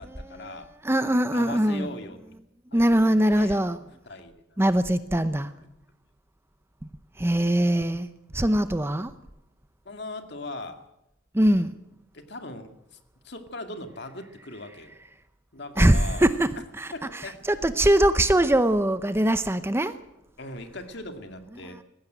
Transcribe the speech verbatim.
かったから、うんうんうん合わせようようにうん。なるほど、なるほど。肩入れた。埋没行ったんだ。へえ。その後はその後は、うん。で、多分そこからどんどんバグってくるわけよ。だから、ちょっと中毒症状が出だしたわけね。うん、一回中毒になって、